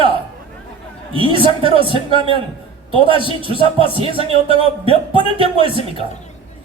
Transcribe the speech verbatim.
이 상태로 생각하면 또다시 주사파 세상에 온다고 몇 번을 경고했습니까?